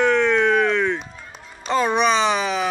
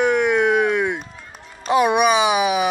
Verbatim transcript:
All right.